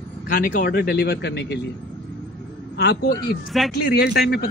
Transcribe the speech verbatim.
खाने का order deliver करने के लिए। आपको एग्जैक्टली रियल टाइम में